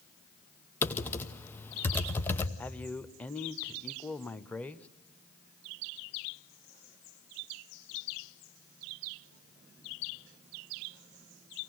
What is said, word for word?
Have you any to equal my grace?